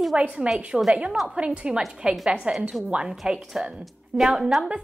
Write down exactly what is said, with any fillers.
easy way to make sure that you're not putting too much cake batter into one cake tin. Now, number